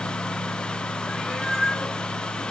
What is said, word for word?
(no speech)